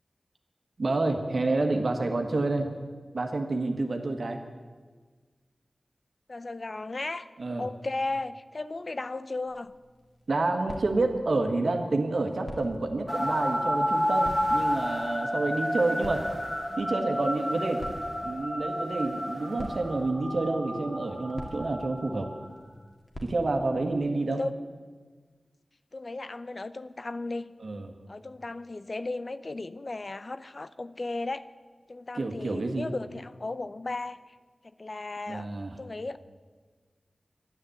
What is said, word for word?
Bà ơi, hè này đang định vào Sài Gòn chơi đây. Bà xem tình hình tư vấn tôi cái. Vào Sài Gòn á. Ờ, Ok. Thế muốn đi đâu chưa? đang chưa biết ở thì đang tính ở chắc tầm quận nhất quận ba thì cho nó trung tâm. Nhưng mà sau đấy đi chơi nhưng mà đi chơi Sài Gòn những vấn đề đấy vấn đề đúng không? Xem là mình đi chơi đâu thì xem ở cho nó chỗ nào cho nó phù hợp. Thì theo bà vào đấy thì nên đi đâu? Tôi tôi nghĩ là ông nên ở trung tâm đi. Ờ, Ở trung tâm thì sẽ đi mấy cái điểm mà hot hot ok đấy. Trung tâm kiểu kiểu thì cái nếu gì? được thì ông ở quận ba hoặc là tôi À, nghĩ